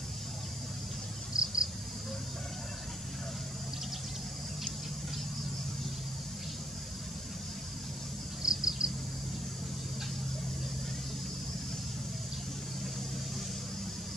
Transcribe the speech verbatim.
(no speech)